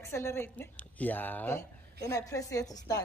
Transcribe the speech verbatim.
Accelerate, ne? Yeah. Okay. Then I press here to start.